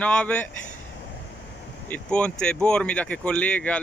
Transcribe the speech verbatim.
nove, il ponte Bormida che collega